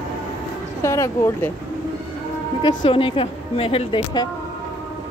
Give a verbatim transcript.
सारा गोल्ड है। उनका सोने का महल देखा।